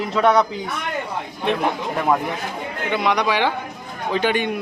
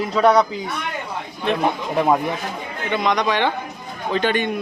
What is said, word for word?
তিনশো টাকা পিস। এটা মাদি আছে, এটা মাদা পায়রা, ওইটারই